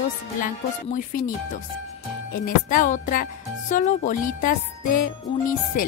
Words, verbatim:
blancos muy finitos. En esta otra, solo bolitas de unicel.